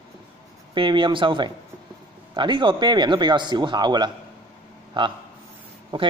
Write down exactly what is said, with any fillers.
barium 收肥，嗱呢個 barium 都比較少考㗎啦，嚇。OK，